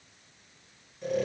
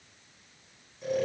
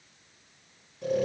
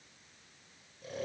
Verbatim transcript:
(no speech)